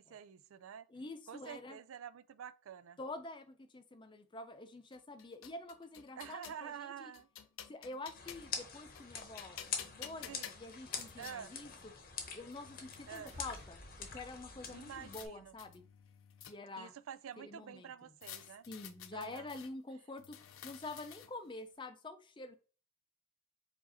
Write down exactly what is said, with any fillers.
É isso, né. Com Isso era certeza era muito bacana. toda época que tinha semana de prova, a gente já sabia. E era uma coisa engraçada que a gente se eu acho que depois que minha avó foi, e a gente não tinha Hã. mais isso, eu, nossa, eu senti tanta Hã. falta, porque era uma coisa muito boa, Imagino. sabe. E era Isso fazia aquele muito bem pra momento. vocês, né. Sim, já era Aham. ali um conforto, não precisava nem comer, sabe, só o cheiro